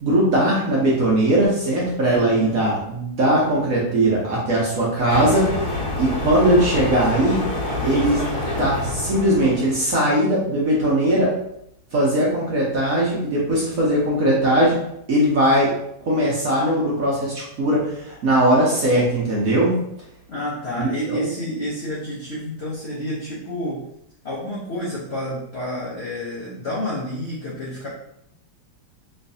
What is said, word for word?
grudar na betoneira, certo? Para ela ir da, da concreteira até a sua casa. E quando ele chegar aí, ele tá simplesmente ele sair da, da betoneira, fazer a concretagem, e depois que fazer a concretagem, ele vai começar no, no processo de cura na hora certa, entendeu? Ah, tá. Então, esse, esse aditivo, então, seria tipo alguma coisa para é, dar uma liga, para ele ficar